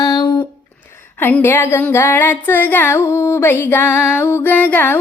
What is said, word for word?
हंड्या गंगाळाचं गाऊ बाई गाऊ ग गाऊ.